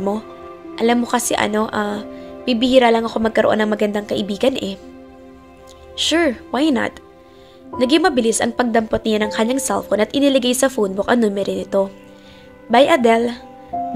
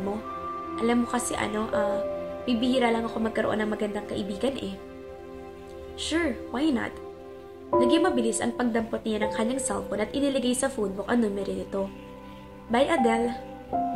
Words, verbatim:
mo. Alam mo kasi ano, ah, uh, bibihira lang ako magkaroon ng magandang kaibigan eh. Sure, why not? Naging mabilis ang pagdampot niya ng kanyang cellphone at iniligay sa phonebook ang numero nito. Bye, Adele.